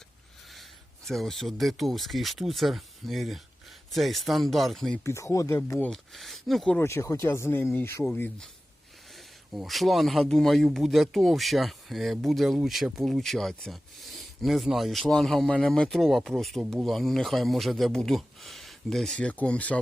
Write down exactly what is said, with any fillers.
Це ось детовський штуцер. Цей стандартний підходить болт. Ну, коротше, хоча з ним йшов від... О, шланга, думаю, буде товща, буде лучше получатися. Не знаю, шланга в мене метрова просто була. Ну, нехай, може, де буду десь в якомусь